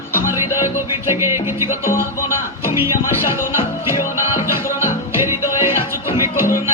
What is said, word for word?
আমার হৃদয় গভীর থেকে কিছু কথা বলবো না, তুমি আমার সাধনা দিও না যন্ত্রণা, হৃদয়ে আছো তুমি করো না।